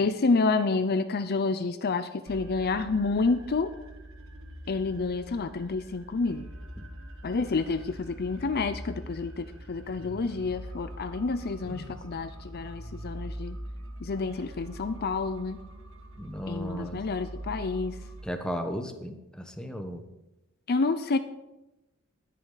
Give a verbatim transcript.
Esse meu amigo, ele é cardiologista, eu acho que se ele ganhar muito, ele ganha, sei lá, trinta e cinco mil. Mas é isso, ele teve que fazer clínica médica, depois ele teve que fazer cardiologia. For, além dos seis anos de faculdade, tiveram esses anos de residência. Ele fez em São Paulo, né? Nossa. Em uma das melhores do país. Que é qual a U S P? Assim, ou... Eu não sei